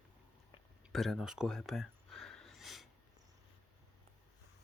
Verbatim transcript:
Переноску ГП.